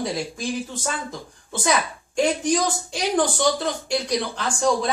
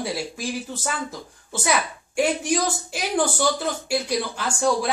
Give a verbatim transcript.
del Espíritu Santo. O sea, es Dios en nosotros el que nos hace obrar.